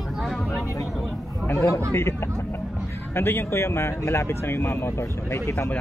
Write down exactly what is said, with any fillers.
Andun, andun yung kuya ma, malapit sa may mga motor show. May kita mo lang.